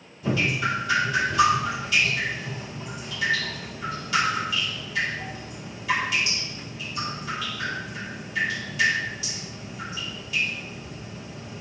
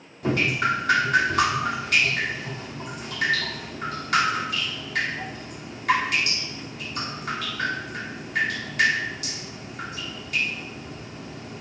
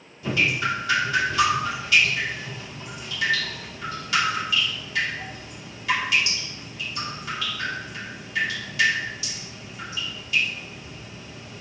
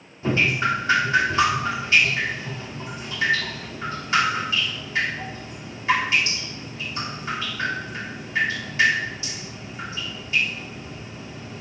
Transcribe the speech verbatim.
(no speech)